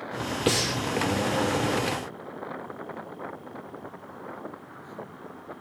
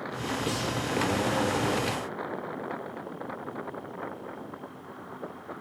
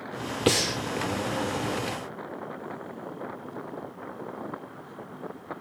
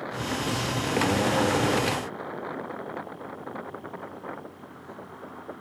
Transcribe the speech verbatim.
(no speech)